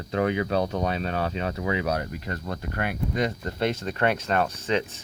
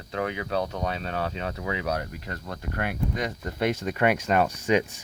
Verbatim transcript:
throw your belt alignment off. You don't have to worry about it because what the crank, the, the face of the crank snout sits